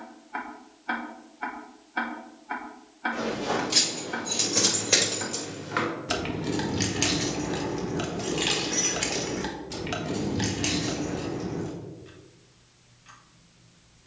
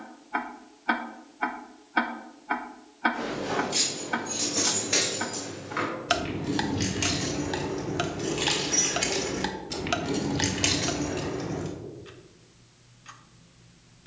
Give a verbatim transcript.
(no speech)